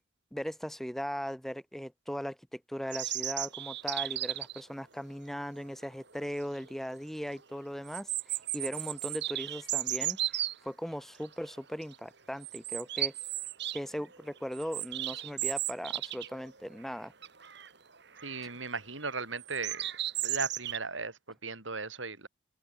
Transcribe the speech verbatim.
ver esta ciudad, ver eh, toda la arquitectura de la ciudad como tal y ver a las personas caminando en ese ajetreo del día a día y todo lo demás y ver un montón de turistas también fue como súper, súper impactante y creo que, que ese recuerdo no se me olvida para absolutamente nada. Sí, me imagino realmente la primera vez pues viendo eso y la